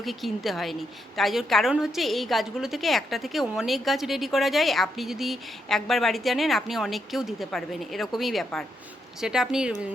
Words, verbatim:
ওকে কিনতে হয়নি। তাই জন্য কারণ হচ্ছে এই গাছগুলো থেকে একটা থেকে অনেক গাছ রেডি করা যায়। আপনি যদি একবার বাড়িতে আনেন আপনি অনেককেও দিতে পারবেন, এরকমই ব্যাপার। সেটা আপনি